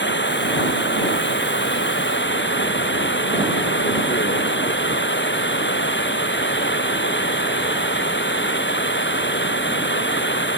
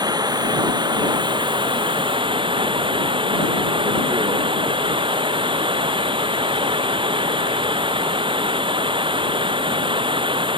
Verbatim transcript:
(no speech)